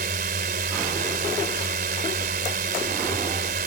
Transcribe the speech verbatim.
(no speech)